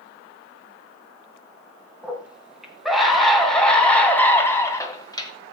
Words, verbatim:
(no speech)